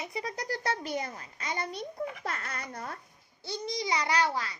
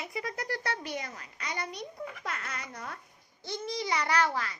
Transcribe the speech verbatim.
Sa pagkatutabi naman, alamin kung paano inilarawan